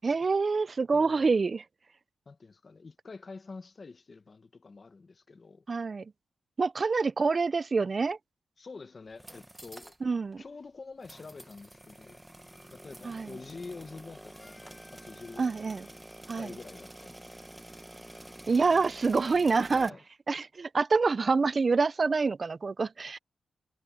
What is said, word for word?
へえ、すごもい。う、なんていうんですかね、いっかい解散したりしてるバンドとかもあるんですけど、はい。もうかなり高齢ですよね？そうですよね。えっと、うん。ちょうどこの前調べたんですけど、例えばはい。オジー・オズボーンとかはちじゅうあ、ええ。はい。歳ぐらいだったりとか、いや、すごいな。はい。頭はあんまり揺らさないのかな、ここ